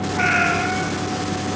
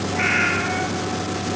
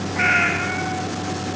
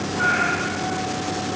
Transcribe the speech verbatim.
(no speech)